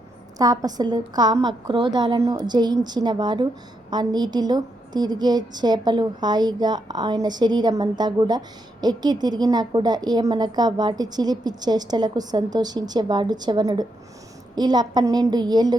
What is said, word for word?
తాపసులు కామ క్రోధాలను జయించిన వారు ఆ నీటిలో తిరిగే చేపలు హాయిగా ఆయన శరీరం అంతా కూడా ఎక్కి తిరిగినా కూడా ఏమనక వాటి చిలిపి చేష్టలకు సంతోషించేవాడు చవనుడు. ఇలా పన్నెండు ఏళ్ళు